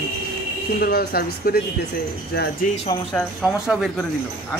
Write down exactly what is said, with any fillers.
সুন্দরভাবে সার্ভিস করে দিতেছে, যা যেই সমস্যা সমস্যাও বের করে দিল। আমি